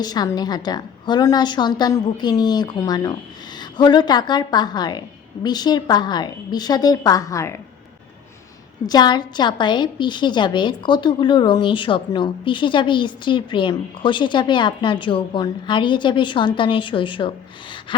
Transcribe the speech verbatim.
সামনে হাঁটা, হলো না সন্তান বুকে নিয়ে ঘুমানো, হলো টাকার পাহাড়, বিষের পাহাড়, বিষাদের পাহাড়। যার চাপায় পিষে যাবে কতগুলো রঙিন স্বপ্ন, পিষে যাবে স্ত্রীর প্রেম, খসে যাবে আপনার যৌবন, হারিয়ে যাবে সন্তানের শৈশব।